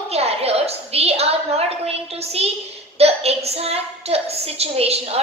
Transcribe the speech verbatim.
carrots, we are not going to see the exact situation or